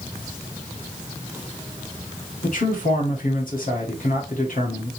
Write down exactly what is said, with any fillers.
The true form of human society cannot be determined